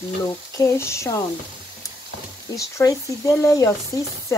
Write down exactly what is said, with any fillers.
location. Is Tracy Dele your sister?